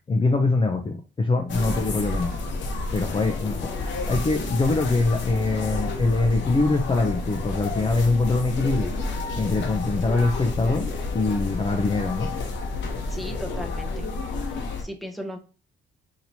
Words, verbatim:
Entiendo que es un negocio, eso no te digo yo que no. Pero, joder, hay que, yo creo que en, eh, en el equilibrio está la virtud, porque al final hay que encontrar un equilibrio entre contentar al espectador y ganar dinero, ¿no? Sí, totalmente. Sí, pienso lo